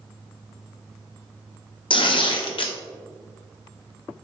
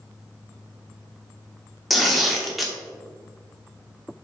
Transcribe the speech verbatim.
(no speech)